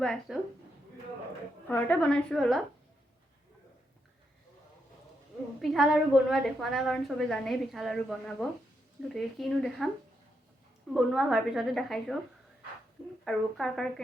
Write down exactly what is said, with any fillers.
আছো ঘৰতে বনাইছোঁ অলপ পিঠা লাড়ু বনোৱা দেখুৱা নাই কাৰণ সবে জানেই পিঠা লাড়ু বনাব গতিকে কিনো দেখাম বনোৱা হোৱাৰ পিছতে দেখাইছোঁ আৰু কাৰ কাৰ